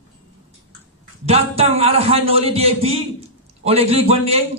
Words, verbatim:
Datang arahan oleh D A P, oleh Lee Kuan Yew,